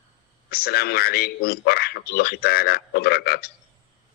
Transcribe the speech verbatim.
അസ്സലാമു അലൈക്കും വറഹ്മത്തുള്ളാഹി തആല വബറകാതുഹു.